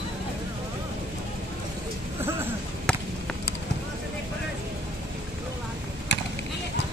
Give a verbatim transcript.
(no speech)